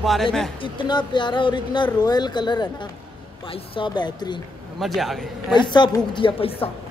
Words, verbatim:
बारे में इतना प्यारा और इतना रॉयल कलर है ना भाई साहब, बेहतरीन, मजे आ गए, पैसा फूक दिया पैसा।